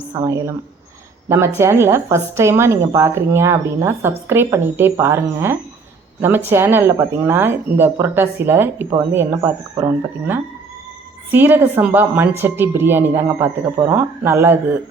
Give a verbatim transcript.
சமையலும். நம்ம சேனலை ஃபஸ்ட் டைமாக நீங்கள் பார்க்குறீங்க அப்படின்னா சப்ஸ்கிரைப் பண்ணிகிட்டே பாருங்கள். நம்ம சேனலில் பார்த்திங்கன்னா இந்த புரட்டாசியில் இப்போ வந்து என்ன பார்த்துக்க போகிறோம்னு பார்த்திங்கன்னா சீரக சம்பா மண் சட்டி பிரியாணி தாங்க பார்த்துக்க போகிறோம். நல்லா இது